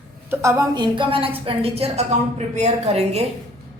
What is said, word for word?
तो अब हम income and expenditure account prepare करेंगे।